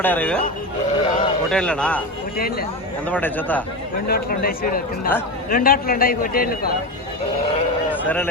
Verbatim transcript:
ఒకటేళ్ళనా ఎంత పడ్డాయి జత? రెండు అట్లుంటాయి చూడు కింద, రెండు అట్లుంటాయి ఒకటేళ్ళు. సరే